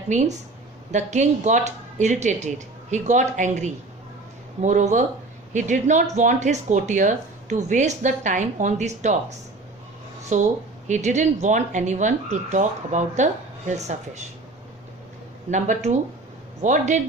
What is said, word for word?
means the king got irritated. He got angry. Moreover, he did not want his courtier to waste the time on these talks. So, he didn't want anyone to talk about the Hilsa fish. Number two, what did